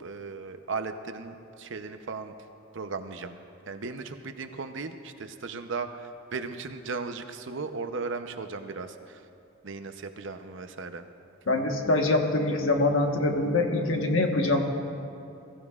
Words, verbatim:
e, aletlerin şeylerini falan programlayacağım. Yani benim de çok bildiğim konu değil. İşte stajında benim için can alıcı kısmı bu. Orada öğrenmiş olacağım biraz. Neyi nasıl yapacağımı vesaire. Ben de staj yaptığım bir zaman hatırladığımda ilk önce ne yapacağım